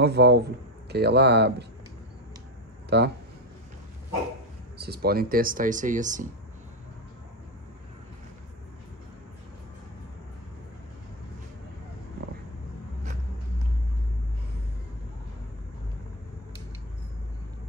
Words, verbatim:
uma válvula, que aí ela abre, tá? Vocês podem testar isso aí assim.